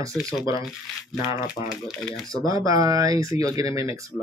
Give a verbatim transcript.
Kasi sobrang nakakapagod. Ayan. So, bye-bye. See you again in my next vlog.